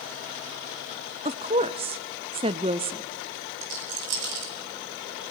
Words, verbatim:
Of course, said Wilson.